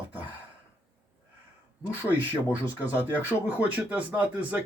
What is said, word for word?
Ну, що іще можу сказати? Якщо ви хочете знати за